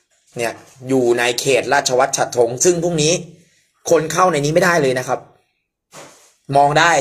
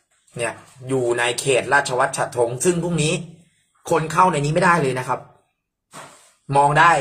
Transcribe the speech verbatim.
เนี่ยอยู่ในเขตราชวัฒน์ฉัตรธงซึ่งพรุ่งนี้คนเข้าในนี้ไม่ได้เลยนะครับมองได้